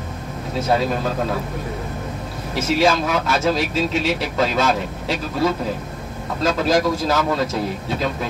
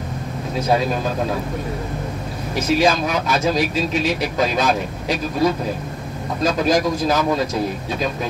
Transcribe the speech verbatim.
इतने सारे मेंबर का नाम, इसीलिए हम आज हम एक दिन के लिए एक परिवार है, एक ग्रुप है, अपना परिवार का कुछ नाम होना चाहिए जो कि हम